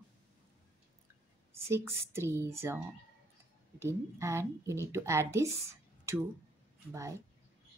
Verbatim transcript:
six threes are eighteen, and you need to add this two by